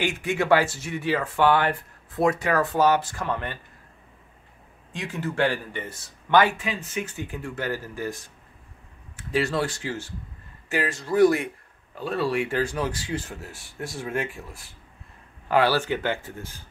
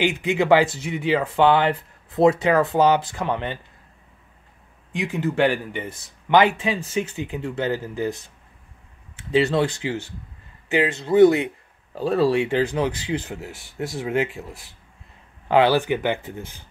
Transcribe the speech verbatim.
eight gigabytes of G D D R five, four teraflops. Come on, man. You can do better than this. My ten sixty can do better than this. There's no excuse. There's really, literally, there's no excuse for this. This is ridiculous. All right, let's get back to this.